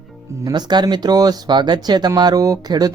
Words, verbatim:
નમસ્કાર મિત્રો, સ્વાગત છે તમારું ખેડૂત